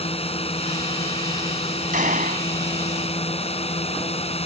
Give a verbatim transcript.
(no speech)